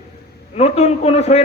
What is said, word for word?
নতুন কোন